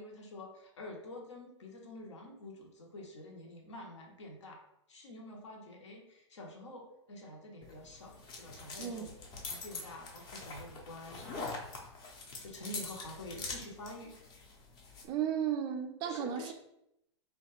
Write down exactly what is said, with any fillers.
因为他说耳朵跟鼻子中的软骨组织会随着年龄慢慢变大。是你有没有发觉，哎，小时候那小孩子脸比较小，对吧？长大以后慢慢变大，包括小五官，就成年以后还会继续发育。嗯，但可能是。